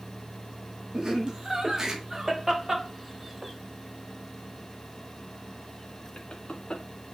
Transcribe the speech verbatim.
(no speech)